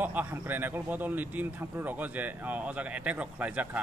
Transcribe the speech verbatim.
हामक्रायनायखौ बदलनि team थांफ्रु रग जे अजागा attack रख खलायजाखा